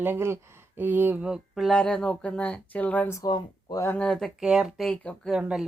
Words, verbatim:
അല്ലെങ്കിൽ ഈ പിള്ളേരെ നോക്കുന്ന ചിൽഡ്രൻസ് ഹോം അങ്ങനത്തെ കെയർ ടേക്ക് ഒക്കെ ഉണ്ടല്ലോ,